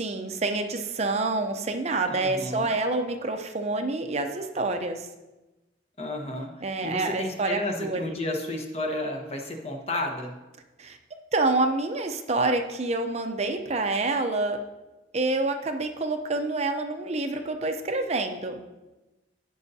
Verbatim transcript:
Sim, sem edição, sem nada, é só Uhum. ela, o microfone e as histórias. Aham. É E você é a tem história esperança crua que um ali. dia a sua história vai ser contada? Então, a minha história que eu mandei pra ela, eu acabei colocando ela num livro que eu tô escrevendo.